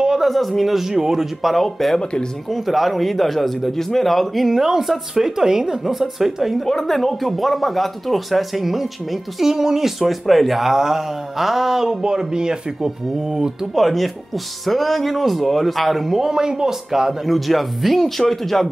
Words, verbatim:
todas as minas de ouro de Paraopeba que eles encontraram e da jazida de Esmeralda, e não satisfeito ainda, não satisfeito ainda, ordenou que o Borba Gato trouxesse em mantimentos e munições pra ele. Ah, ah, o Borbinha ficou puto, o Borbinha ficou com sangue nos olhos, armou uma emboscada e no dia vinte e oito de agosto